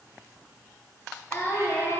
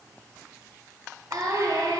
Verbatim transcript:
Oh yeah.